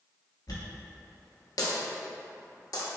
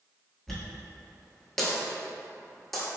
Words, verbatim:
(no speech)